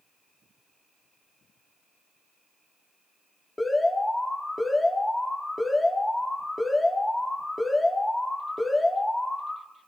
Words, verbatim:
(no speech)